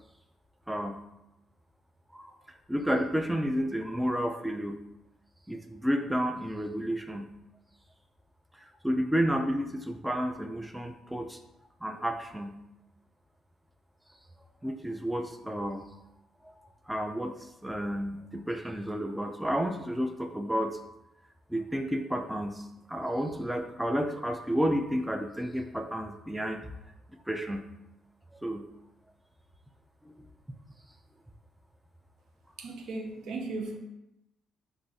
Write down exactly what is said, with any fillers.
Um, look at depression isn't a moral failure; it's breakdown in regulation. So the brain ability to balance emotion, thoughts, and action, which is what uh, uh, what uh, depression is all about. So I want you to just talk about the thinking patterns. I I want to like I would like to ask you, what do you think are the thinking patterns behind depression? So Okay, thank you.